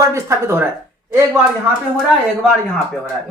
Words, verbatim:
भी स्थापित हो रहा है, एक बार यहाँ पे हो रहा है, एक बार यहाँ पे हो रहा है।